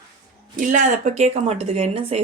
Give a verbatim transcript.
இல்லாதப்ப கேட்க மாட்டேதுங்க, என்ன செய்ய?